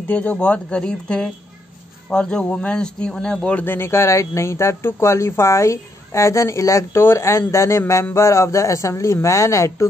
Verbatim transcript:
थे जो बहुत गरीब थे और जो वुमेन्स थी उन्हें वोट देने का राइट नहीं था। To qualify as an elector and then A member of the assembly man had to